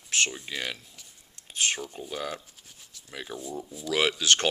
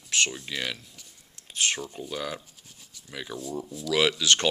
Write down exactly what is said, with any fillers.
So again, circle that, make a rut. This is called